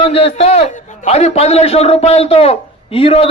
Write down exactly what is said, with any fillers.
చేస్తే అది పది లక్షల రూపాయలతో ఈ రోజు